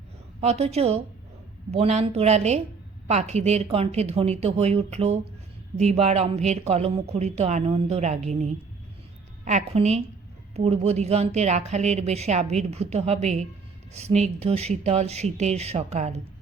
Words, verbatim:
অথচ বনান্তরালে পাখিদের কণ্ঠে ধ্বনিত হয়ে উঠল দিবারম্ভের কলমুখরিত আনন্দ রাগিনী। এখনই পূর্ব দিগন্তে রাখালের বেশে আবির্ভূত হবে স্নিগ্ধ শীতল শীতের সকাল।